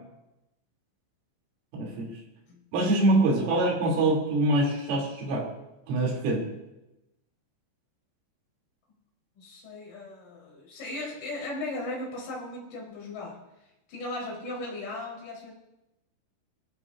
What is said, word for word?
É fixe. Mas diz-me uma coisa, qual era a consola que tu mais gostaste de jogar quando eras pequeno? Não sei. ah, sei, eu- eu- a Mega Drive eu passava muito tempo a jogar. Tinha lá, já tinha o Rei Leão, tinha assim.